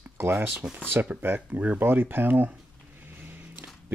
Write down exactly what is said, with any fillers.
glass with a separate back rear body panel.